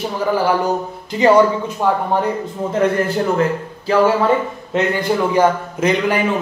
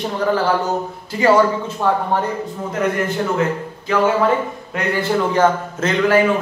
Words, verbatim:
वगैरह लगा लो, ठीक है। और भी कुछ पार्ट हमारे उसमें होते हैं, रेजिडेंशियल हो गए, क्या हो गया हमारे रेजिडेंशियल हो गया, रेलवे लाइन हो